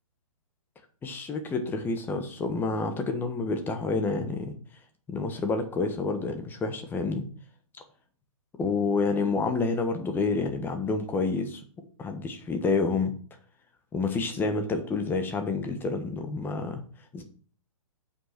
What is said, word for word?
مش فكرة رخيصة، بس هم أعتقد إن هم بيرتاحوا هنا يعني. إن مصر بلد كويسة برضه يعني، مش وحشة فاهمني. ويعني المعاملة هنا برضه غير يعني، بيعاملوهم كويس ومحدش بيضايقهم. ومفيش زي ما انت بتقول زي شعب انجلترا ان هما